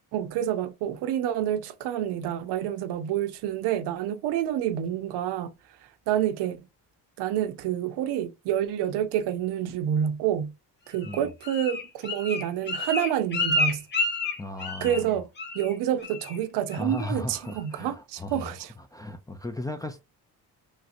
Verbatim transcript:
어, 그래서 막 뭐, 홀인원을 축하합니다. 막 이러면서 막 뭘 주는데 나는 홀인원이 뭔가 나는 이게 나는 그 홀이 열여덟 개가 있는 줄 몰랐고 그 음. 골프 구멍이 나는 하나만 있는 줄 알았어. 아, 그래서 여기서부터 저기까지 한 번에 친 아, 건가 어, 싶어가지고. 어, 그렇게 생각할 수,